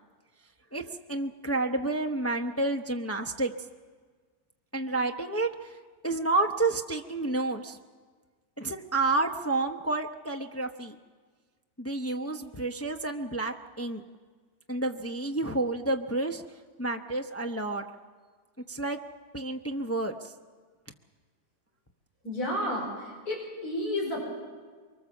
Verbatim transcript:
It's incredible mental gymnastics. And writing it is not just taking notes, it's an art form called calligraphy. They use brushes and black ink, and the way you hold the brush matters a lot. It's like painting words. Yeah, it is a